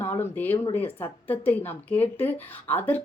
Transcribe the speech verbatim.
நாளும் தேவனுடைய சத்தத்தை நாம் கேட்டு அதற்கு